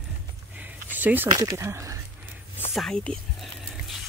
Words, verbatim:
随手就给它撒一点。